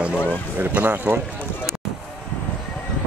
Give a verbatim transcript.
el penazón.